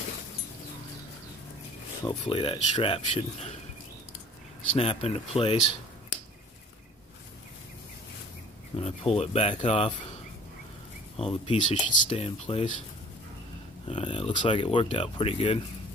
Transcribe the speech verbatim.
Hopefully that strap should snap into place. When I pull it back off, all the pieces should stay in place. Alright, that looks like it worked out pretty good.